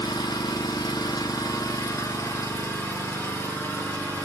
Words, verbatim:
(no speech)